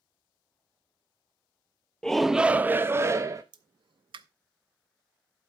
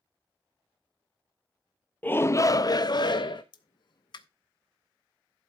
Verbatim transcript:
Un, dos, tres,